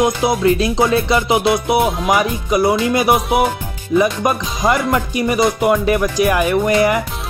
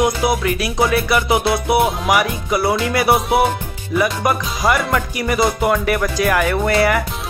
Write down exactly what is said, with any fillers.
दोस्तों ब्रीडिंग को लेकर, तो दोस्तों हमारी कॉलोनी में दोस्तों लगभग हर मटकी में दोस्तों अंडे बच्चे आए हुए हैं।